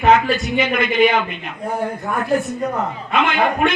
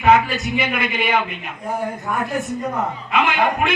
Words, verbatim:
காட்டுல சிங்கம் கிடைக்கலையா அப்படின்னா காட்டுல சிங்கமா? ஆமா, புலி